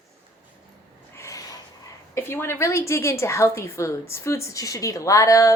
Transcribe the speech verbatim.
If you want to really dig into healthy foods, foods that you should eat a lot of,